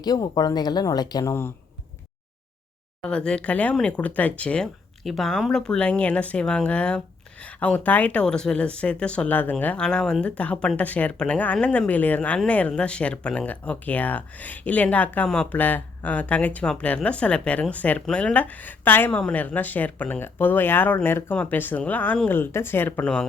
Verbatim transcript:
உங்கள் குழந்தைகள நுழைக்கணும். அதாவது கல்யாணம் பண்ணி கொடுத்தாச்சு. இப்போ ஆம்பளை பிள்ளைங்க என்ன செய்வாங்க, அவங்க தாயிட்ட ஒரு சில விஷயத்த சொல்லாதுங்க. ஆனால் வந்து தகப்பன்ட்ட ஷேர் பண்ணுங்கள். அண்ணன் தம்பியில் இருந்தால் அண்ணன் இருந்தால் ஷேர் பண்ணுங்கள், ஓகேயா? இல்லைண்டா அக்கா மாப்பிள்ளை தங்கச்சி மாப்பிள்ளை இருந்தால் சில பேருங்க ஷேர் பண்ணுங்க. இல்லைண்டா தாய் மாமன் இருந்தால் ஷேர் பண்ணுங்கள். பொதுவாக யாரோட நெருக்கமாக பேசுதுங்களோ ஆண்கள்கிட்ட ஷேர் பண்ணுவாங்க.